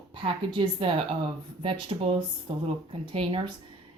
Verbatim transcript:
packages the, of vegetables, the little containers,